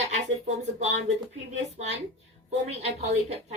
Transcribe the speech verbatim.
as it forms a bond with the previous one, forming a polypeptide